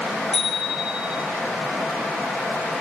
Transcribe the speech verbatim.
(no speech)